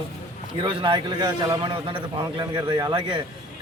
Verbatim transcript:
ఈరోజు నాయకులుగా చలామణి అవుతున్నట్టు పవన్ కళ్యాణ్ గారి. అలాగే